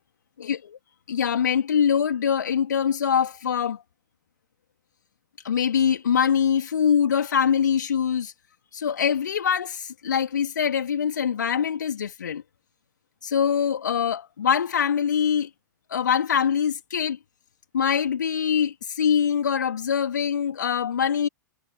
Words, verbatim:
you, yeah, mental load uh, in terms of uh, maybe money, food, or family issues. So everyone's, like we said, everyone's environment is different. So uh, one family uh, one family's kid might be seeing or observing uh, money